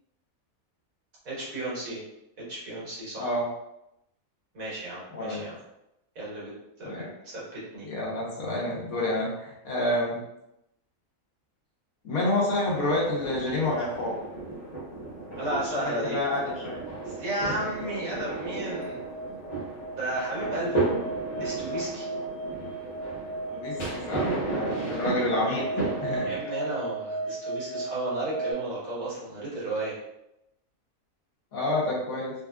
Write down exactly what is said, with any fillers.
اتش بي ون سي اتش بي ون سي صح؟ اه ماشي يا عم ماشي يا عم. يلا بت... بتثبتني. يلا سؤال دوري أنا. آم، من هو صاحب رواية الجريمة والعقاب؟ لا سهلة دي. لا عادي شوية. يا عمي أنا مين؟ ده حبيب قلبي ديستويسكي. ديستويسكي صح؟ الراجل العميق. يا ابني أنا ديستويسكي صحابي، أنا قريت الجريمة والعقاب أصلا، قريت الرواية. اه ده كويس.